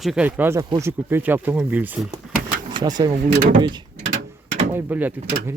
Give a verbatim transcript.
Чекай, каже, хочу купити автомобіль свій. Зараз я йому буду робити. Ой, блядь, тут так